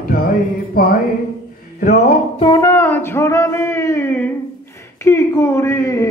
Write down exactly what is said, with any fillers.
পায়ে পায়ে রক্ত না ঝরালে কি করে